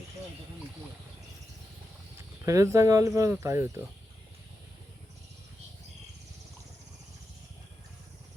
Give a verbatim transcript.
Fresh জায়গা হলে তাই হতো।